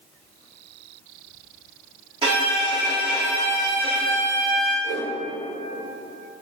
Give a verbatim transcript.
(no speech)